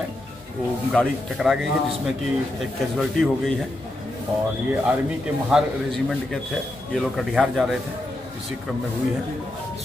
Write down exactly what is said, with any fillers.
वो गाड़ी टकरा गई है जिसमें कि एक कैजुअल्टी हो गई है और ये आर्मी के महार रेजिमेंट के थे। ये लोग कटिहार जा रहे थे, इसी क्रम में हुई है।